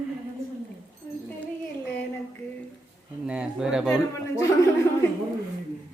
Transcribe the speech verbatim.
என்ன வேற